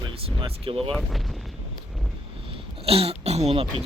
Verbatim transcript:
на вісімнадцять кіловат. Вона під